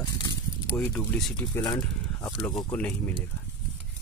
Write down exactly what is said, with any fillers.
कोई duplicity plant आप लोगों को नहीं मिलेगा।